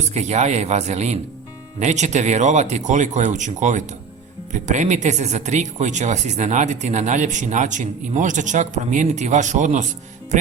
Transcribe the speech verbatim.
ljudske jaja i vazelin. Nećete vjerovati koliko je učinkovito. Pripremite se za trik koji će vas iznenaditi na najljepši način i možda čak promijeniti vaš odnos